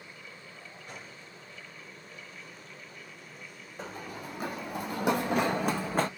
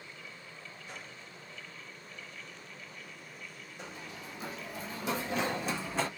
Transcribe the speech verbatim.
(no speech)